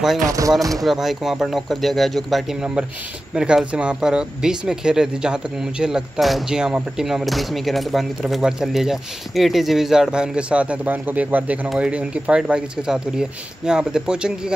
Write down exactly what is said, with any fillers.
भाई वहाँ पर वालम निकुला भाई को वहाँ पर नॉक कर दिया गया, जो कि भाई टीम नंबर मेरे ख्याल से वहाँ पर बीस में खेल रहे थे जहाँ तक मुझे लगता है। जी हाँ, वहाँ पर टीम नंबर बीस में खेल रहे हैं। तो भाई उनकी तरफ एक बार चल लिया जाए। एटी जी विजार्ड भाई उनके साथ हैं, तो भाई उनको भी एक बार देखना होगा उनकी फाइट भाई किसके साथ हो रही है। यहाँ पर पोचंकी